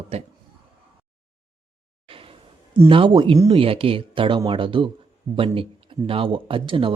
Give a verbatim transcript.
ನಾವು ಇನ್ನು ಯಾಕೆ ತಡ ಮಾಡೋದು, ಬನ್ನಿ ನಾವು ಅಜ್ಜನವರ